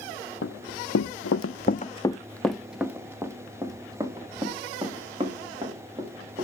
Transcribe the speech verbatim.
(no speech)